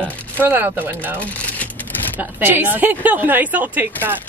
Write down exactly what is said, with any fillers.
Throw that out the window. Jason, no, nice, I'll take that.